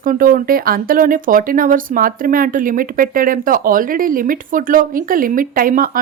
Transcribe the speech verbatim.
కుంటూ ఉంటే అంతలోనే fourteen hours మాత్రమే అంటూ లిమిట్ పెట్టడంతో ఆల్రెడీ లిమిట్ ఫుడ్లో ఇంకా లిమిట్ టైమా